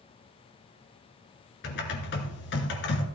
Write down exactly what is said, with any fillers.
(no speech)